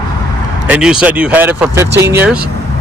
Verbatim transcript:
And you said you've had it for fifteen years?